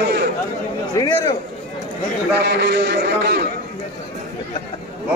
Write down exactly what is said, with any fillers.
senior